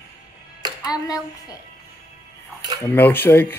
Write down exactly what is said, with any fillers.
A milkshake. A milkshake?